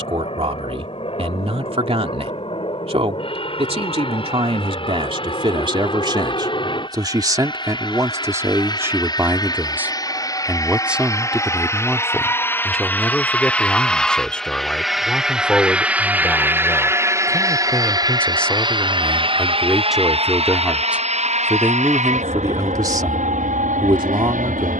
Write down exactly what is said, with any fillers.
escort robbery and not forgotten it. So it seems he's been trying his best to fit us ever since. So she sent at once to say she would buy the dress. And what sum did the maiden want for it? I shall never forget the honor, said Starlight, walking forward and bowing low. King and Queen and Princess saw the young man. A great joy filled their hearts, for they knew him for the eldest son, who was long ago